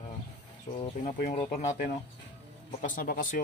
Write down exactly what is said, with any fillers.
Uh, so tingnan po yung rotor natin, no? Bakas na bakas yung